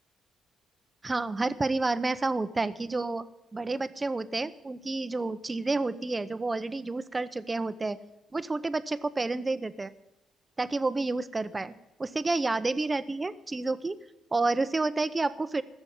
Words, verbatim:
हाँ, हर परिवार में ऐसा होता है कि जो बड़े बच्चे होते हैं, उनकी जो चीज़ें होती है, जो वो ऑलरेडी यूज़ कर चुके होते हैं, वो छोटे बच्चे को पेरेंट्स दे देते हैं, ताकि वो भी यूज़ कर पाए। उससे क्या यादें भी रहती हैं चीज़ों की और उससे होता है कि आपको फिर